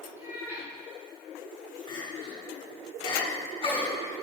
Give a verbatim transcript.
(no speech)